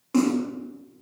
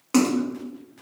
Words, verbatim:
(no speech)